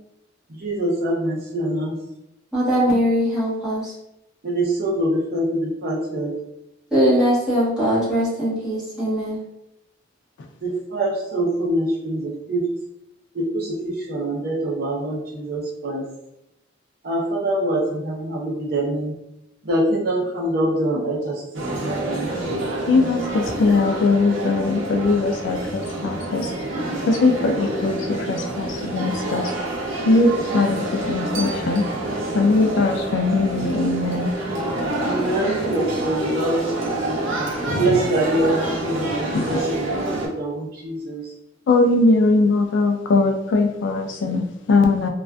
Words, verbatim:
Jesus, have mercy on us. Mother Mary, help us. May the souls of the faithful departed, through the mercy of God, rest in peace. Amen. The five sorrowful mysteries, the fifth, the crucifixion and death of our Lord Jesus Christ. Our Father who art in heaven, hallowed be thy name. Thy kingdom come, thy will be on earth as it is in heaven. Give us this day our daily bread, and forgive us our trespasses, as we forgive those who trespass against us. Lead us not into temptation, but deliver us from evil. Amen. Holy Mary, Mother of God, pray for us sinners, now and at